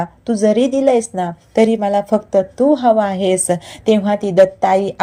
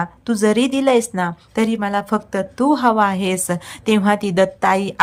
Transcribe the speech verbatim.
तू जरी दिलंयस ना तरी मला फक्त तू हवा आहेस. तेव्हा ती दत्ताई